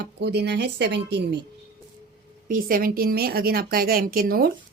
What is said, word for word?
आपको देना है सेवनटीन में, पी सेवनटीन में अगेन आपका आएगा एम के नोड